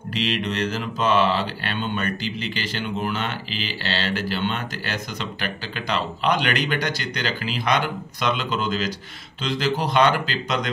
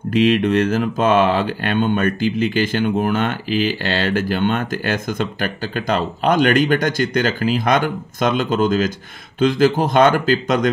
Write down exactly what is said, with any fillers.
D division भाग, M multiplication गुणा, ए add जमा ते एस सबट्रैक्ट घटाओ। आ लड़ी बेटा चेते रखनी हर सरल करो दे विच। तुसीं देखो हर पेपर दे